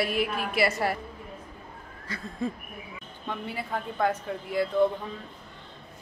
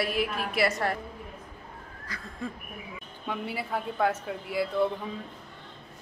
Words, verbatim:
ये कि कैसा है। मम्मी ने खा के पास कर दिया है, तो अब हम